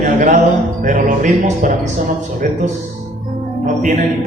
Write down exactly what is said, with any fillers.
Me agrada, pero los ritmos para mí son obsoletos, no tienen